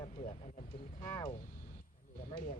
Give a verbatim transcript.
เปลือกอันนั้นเป็นข้าวอันนี้ก็มาเลี้ยง